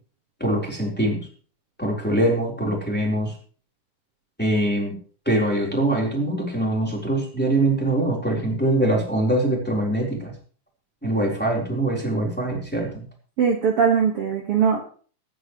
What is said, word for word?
por lo que sentimos, por lo que olemos, por lo que vemos, eh, pero hay otro, hay otro mundo que no, nosotros diariamente no vemos, por ejemplo, el de las ondas electromagnéticas, el Wi-Fi, tú no ves el Wi-Fi, ¿cierto? Sí, totalmente, de que no.